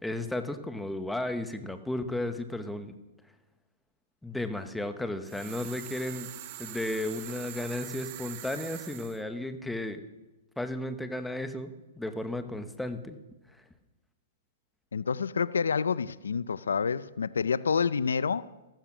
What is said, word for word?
Es estatus como Dubái, Singapur, cosas así, pero son demasiado caros. O sea, no requieren de una ganancia espontánea, sino de alguien que fácilmente gana eso de forma constante. Entonces creo que haría algo distinto, ¿sabes? Metería todo el dinero